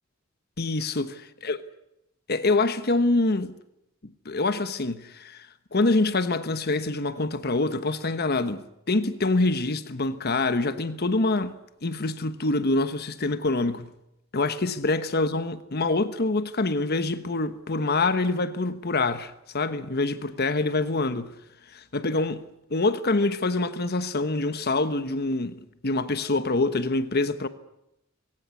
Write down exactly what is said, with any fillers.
Isso. Eu, eu acho que é um. Eu acho assim. Quando a gente faz uma transferência de uma conta para outra, eu posso estar enganado, tem que ter um registro bancário, já tem toda uma infraestrutura do nosso sistema econômico. Eu acho que esse Brex vai usar um uma outro, outro caminho. Em vez de ir por, por mar, ele vai por, por ar, sabe? Em vez de ir por terra, ele vai voando. Vai pegar um, um outro caminho de fazer uma transação de um saldo de, um, de uma pessoa para outra, de uma empresa para outra.